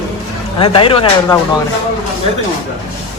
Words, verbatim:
அதே தயிர் வெங்காயம் இருந்தால் பண்ணுவாங்கண்ணே.